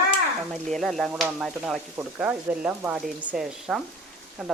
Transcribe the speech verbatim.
മല്ലിയില എല്ലാം കൂടെ നന്നായിട്ടൊന്ന് ഇളക്കി കൊടുക്കുക. ഇതെല്ലാം വാടിയതിന് ശേഷം കണ്ടോ